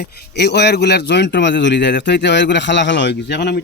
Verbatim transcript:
এই ওয়্যারগুলার জয়েন্টের মাঝে ধরে যায়, তো এই ওয়্যারগুলো খালা খালা হয়ে গেছে। এখন আমি